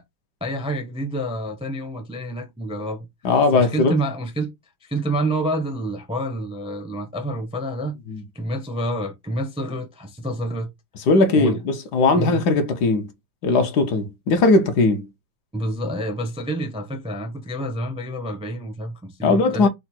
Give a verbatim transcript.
اي حاجه جديده تاني يوم هتلاقي هناك مجربه. اه بس بس مشكلتي بص. مع مشكلتي مشكلتي مع ان هو بعد الحوار ال- لما اتقفل وفتح ده، كميات صغيره، كميات صغرت، حسيتها صغرت. بس بقول لك ايه، بص هو عنده حاجه خارج التقييم، القشطوطه دي دي خارج التقييم. بالظبط، بس غليت على فكره، يعني انا كنت جايبها زمان بجيبها ب اربعين ومش عارف خمسين اه دلوقتي ما وبتاع.